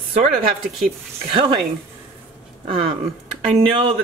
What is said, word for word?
sort of have to keep going. Um, I know that